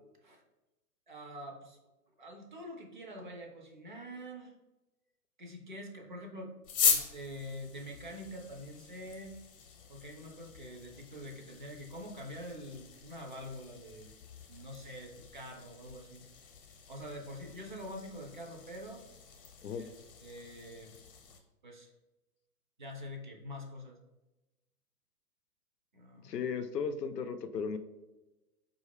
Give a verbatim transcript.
a, pues, a todo lo que quieras, vaya a cocinar. Que si quieres que, por ejemplo, este, de mecánica también sé, porque hay algunas cosas que de TikTok de que te enseñan que cómo cambiar el, una válvula de, no sé, tu carro o algo así. O sea, de por sí, yo sé lo básico del carro, pero uh-huh. este, pues ya sé de que más cosas. No. Sí, está bastante roto, pero no.